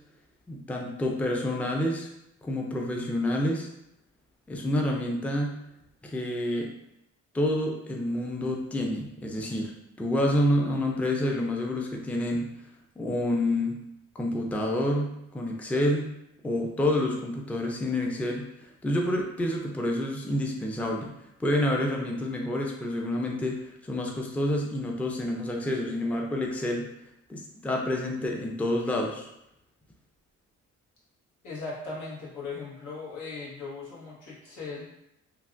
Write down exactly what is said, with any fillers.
tanto personales como profesionales. Es una herramienta que todo el mundo tiene. Es decir, tú vas a una, a una empresa y lo más seguro es que tienen un computador con Excel, o todos los computadores tienen Excel. Entonces yo por, pienso que por eso es indispensable. Pueden haber herramientas mejores, pero seguramente son más costosas y no todos tenemos acceso. Sin embargo, el Excel está presente en todos lados. Exactamente, por ejemplo, eh, yo uso mucho Excel